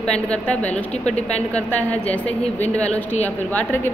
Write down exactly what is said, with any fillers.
Depend करता है, velocity पर डिपेंड करता है। जैसे ही विंड वेलोसिटी या फिर वाटर की